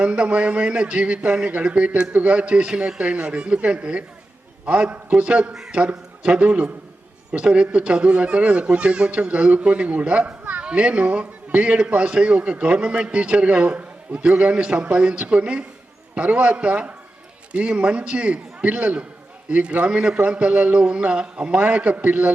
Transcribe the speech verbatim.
ఆనందమయమైన జీవితాన్ని గడిపేటట్టుగా చేసినట్టు అయినాడు. ఎందుకంటే ఆ కుస చదువులు కుసరెత్తు చదువులు అంటారు కదా, కొంచెం కొంచెం చదువుకొని కూడా నేను బీఎడ్ పాస్ అయ్యి ఒక గవర్నమెంట్ టీచర్గా ఉద్యోగాన్ని సంపాదించుకొని తర్వాత ఈ మంచి పిల్లలు ఈ గ్రామీణ ప్రాంతాలలో ఉన్న అమాయక పిల్లలు